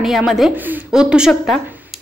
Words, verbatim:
आणि यामध्ये ओतू शकता.